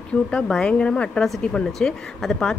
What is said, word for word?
க்யூட்டாக பயங்கரமாக அட்ராசிட்டி பண்ணுச்சு. அதை பார்த்து